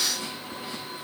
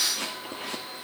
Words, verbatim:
(no speech)